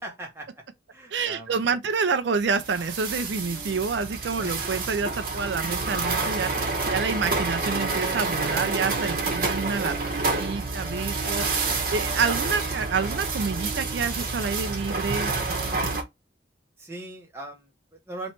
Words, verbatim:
Ah, Los muy manteles largos ya están, eso es definitivo, así como lo cuentas, ya está toda la mesa lista, ya ya la imaginación empieza a volar, ya hasta el que ilumina la tortita, rico. Eh, ¿alguna ca alguna comidita que hayas hecho al aire libre? Sí, am, pues, normal